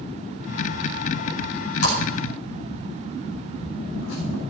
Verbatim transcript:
(no speech)